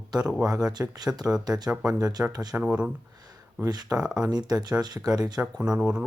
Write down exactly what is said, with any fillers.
तर वाघाचे क्षेत्र त्याच्या पंजाच्या ठशांवरून, विष्ठा आणि त्याच्या शिकारीच्या खुणांवरून